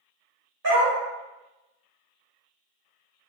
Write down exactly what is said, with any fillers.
(no speech)